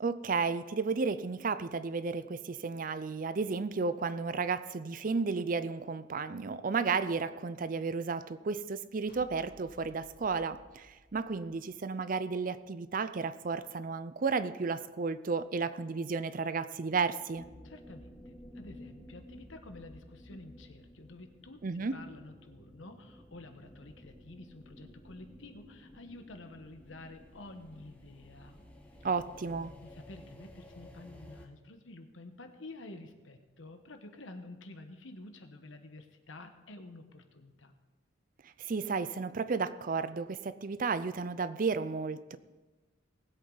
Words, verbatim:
Okay, ti devo dire che mi capita di vedere questi segnali, ad esempio quando un ragazzo difende l'idea di un compagno o magari racconta di aver usato questo spirito aperto fuori da scuola. Ma quindi ci sono magari delle attività che rafforzano ancora di più l'ascolto e la condivisione tra ragazzi diversi? Certamente, ad esempio, attività come la discussione in cerchio, dove tutti Mhm. parlano a turno, o laboratori creativi su un progetto collettivo, aiutano a valorizzare ogni idea. Ottimo. E sapere che mettersi nei panni di un altro sviluppa empatia e rispetto, proprio creando un clima di fiducia dove la diversità è un'opportunità. Sì, sai, sono proprio d'accordo, queste attività aiutano davvero molto.